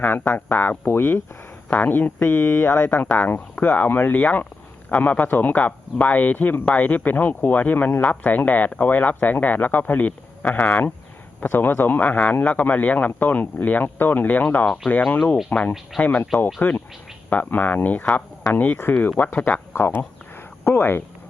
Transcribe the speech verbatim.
อาหารต่างๆปุ๋ยสารอินทรีย์อะไรต่างๆเพื่อเอามาเลี้ยงเอามาผสมกับใบที่ใบที่เป็นห้องครัวที่มันรับแสงแดดเอาไว้รับแสงแดดแล้วก็ผลิตอาหารผสมผสมอาหารแล้วก็มาเลี้ยงลำต้นเลี้ยงต้นเลี้ยงดอกเลี้ยงลูกมันให้มันโตขึ้นประมาณนี้ครับอันนี้คือวัฏจักรของกล้วย